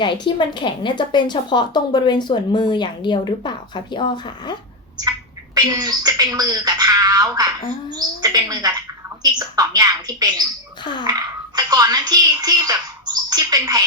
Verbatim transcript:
ใหญ่ที่มันแข็งเนี่ยจะเป็นเฉพาะตรงบริเวณส่วนมืออย่างเดียวหรือเปล่าคะพี่อ้อคะเป็นจะเป็นมือกับเท้าค่ะจะเป็นมือกับเท้าที่สองอย่างที่เป็นค่ะแต่ก่อนนั้นที่ที่แบบที่เป็นแผล